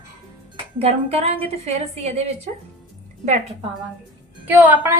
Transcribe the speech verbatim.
ਗਰਮ ਕਰਾਂਗੇ ਤੇ ਫਿਰ ਅਸੀਂ ਇਹਦੇ ਵਿੱਚ ਬੈਟਰ ਪਾਵਾਂਗੇ। ਘਿਓ ਆਪਣਾ